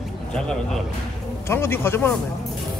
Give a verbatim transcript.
장갑 언제 가려? 장갑 니 가져만 하네.